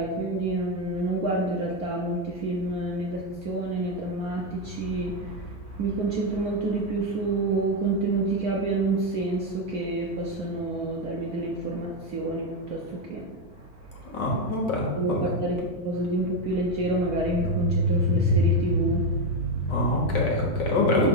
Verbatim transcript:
quindi non, non guardo in realtà molti film né d'azione né drammatici, mi concentro molto di più su contenuti che abbiano un senso, che possano darmi delle informazioni piuttosto che ah, vabbè, vabbè. guardare qualcosa di un po' più leggero, magari mi concentro sulle serie tivù. Ah, ok, ok, vabbè.